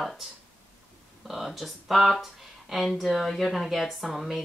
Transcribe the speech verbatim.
uh, just thought, and uh, you're gonna get some amazing